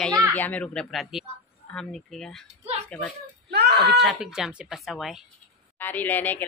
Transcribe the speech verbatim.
गया में रुक रहा पूरा दिन। हम निकलेगा उसके बाद अभी ट्रैफिक जाम से फंसा हुआ है गाड़ी लेने के